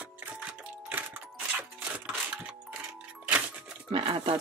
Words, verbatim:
मैं आता